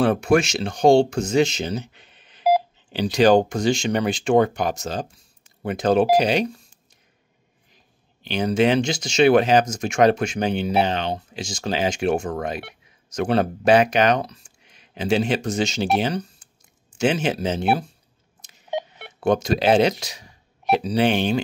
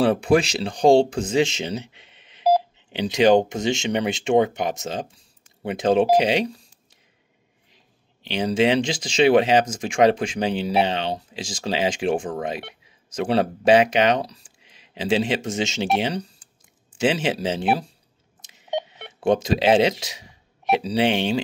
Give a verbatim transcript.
I'm going to push and hold position until position memory store pops up. We're going to tell it OK. And then just to show you what happens if we try to push menu now, it's just going to ask you to overwrite. So we're going to back out and then hit position again, then hit menu, go up to edit, hit name,